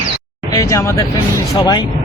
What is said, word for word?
এই যে আমাদের ফ্যামিলি সবাই